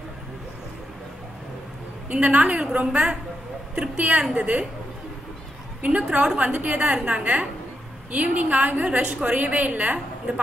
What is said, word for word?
இந்த நாள் எங்களுக்கு ரொம்ப திருப்தியா இருந்தது. இன்னும் க்ரௌட் வந்துட்டே தான் இருந்தாங்க. ஈவினிங் ஆகும் ரஷ் குறையவே இல்லை. இந்த